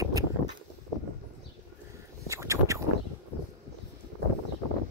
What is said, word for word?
Choo, choo, choo.